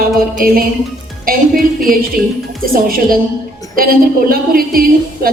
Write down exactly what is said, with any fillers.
M A M Phil P H D चे संशोधन, त्यानंतर कोल्हापूर येथील